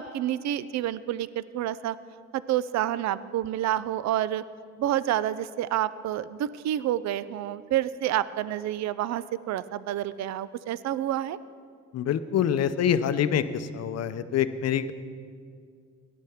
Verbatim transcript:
आपके निजी जीवन को लेकर थोड़ा-सा हतोत्साहन आपको मिला हो और बहुत ज़्यादा जिससे आप दुखी हो गए हों, फिर से आपका नज़रिया वहाँ से थोड़ा-सा बदल गया हो, कुछ ऐसा हुआ है? बिल्कुल, ऐसा ही हाल ही में एक किस्सा हुआ है। तो एक मेरी